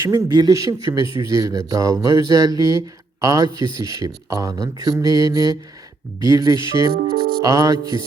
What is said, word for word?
Kesişimin birleşim kümesi üzerine dağılma özelliği, A kesişim A'nın tümleyeni, birleşim A kesişim